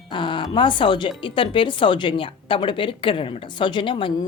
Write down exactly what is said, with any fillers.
మా సౌజ ఇతని పేరు సౌజన్య, తమ్ముడి పేరు కిరణ్ అనమాట. సౌజన్య మంచి